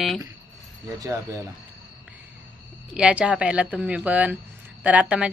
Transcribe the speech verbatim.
या चहा प्यायला या चहा प्यायला तुम्ही पण. तर आता